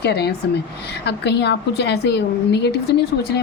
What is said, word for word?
कह रहे हैं इस समय। अब कहीं आप कुछ ऐसे नेगेटिव तो नहीं सोच रहे हैं?